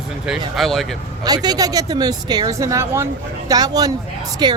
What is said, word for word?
presentation. Yeah. I like it. I, like I think I get the most scares in that one. That one scares